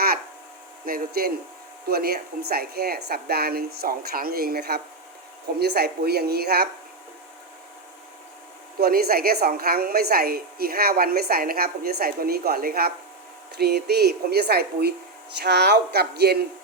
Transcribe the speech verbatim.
ธาตุไนโตรเจนตัวนี้ผมใส่แค่สัปดาห์หนึ่งสองครั้งเองนะครับผมจะใส่ปุ๋ยอย่างนี้ครับตัวนี้ใส่แค่สองครั้งไม่ใส่อีกห้าวันไม่ใส่นะครับผมจะใส่ตัวนี้ก่อนเลยครับ Trinity ผมจะใส่ปุ๋ยเช้ากับเย็น